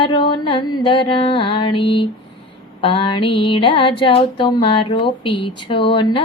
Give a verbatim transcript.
મારો નંદરાણી, પાણીડા જાવ તો મારો પીછો ન